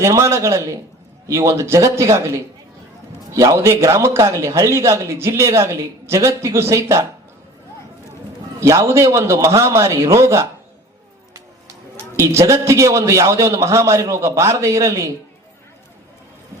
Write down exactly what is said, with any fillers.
ನಿರ್ಮಾಣಗಳಲ್ಲಿ ಈ ಒಂದು ಜಗತ್ತಿಗಾಗಲಿ ಯಾವುದೇ ಗ್ರಾಮಕ್ಕಾಗಲಿ ಹಳ್ಳಿಗಾಗಲಿ ಜಿಲ್ಲೆಗಾಗಲಿ ಜಗತ್ತಿಗೂ ಸಹಿತ ಯಾವುದೇ ಒಂದು ಮಹಾಮಾರಿ ರೋಗ ಈ ಜಗತ್ತಿಗೆ ಒಂದು ಯಾವುದೇ ಒಂದು ಮಹಾಮಾರಿ ರೋಗ ಬಾರದೇ ಇರಲಿ